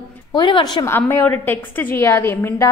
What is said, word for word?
ഒരു വർഷം അമ്മയോട് ടെക്സ്റ്റ് ചെയ്യാതെ മിണ്ടാ